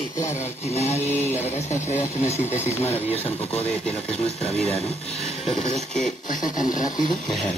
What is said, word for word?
Y claro, al final, la verdad es que Freud hace una síntesis maravillosa un poco de, de lo que es nuestra vida, ¿no? Lo que pasa es que pasa tan rápido.